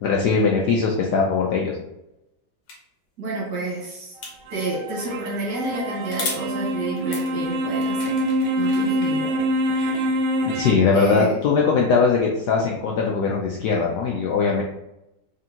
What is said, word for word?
recibir beneficios que están a favor de ellos. Bueno, pues te, te sorprenderías de la cantidad de cosas ridículas que ellos pueden hacer. No tienes ni idea. Sí, de verdad. Eh, Tú me comentabas de que estabas en contra del gobierno de izquierda, ¿no? Y obviamente